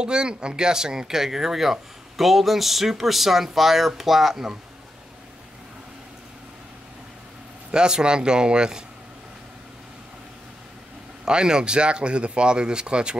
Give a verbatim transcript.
Golden, I'm guessing. Okay, here we go. Golden Super Sunfire Platinum. That's what I'm going with. I know exactly who the father of this clutch was.